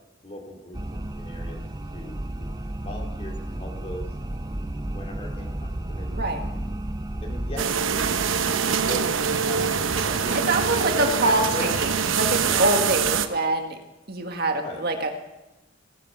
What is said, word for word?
local groups in areas to volunteer to help those when a hurricane comes. Right. I mean, yeah. It's almost like a call change, like in the old days when you had a, like a